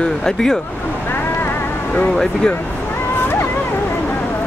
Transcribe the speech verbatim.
Abigail. Oh, Abigail.